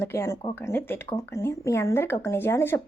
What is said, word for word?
అందుకే అనుకోకండి, తిట్టుకోకండి. మీ అందరికీ ఒక నిజాన్ని చెప్ప